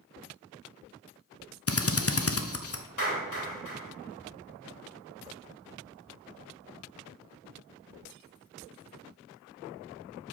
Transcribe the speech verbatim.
(no speech)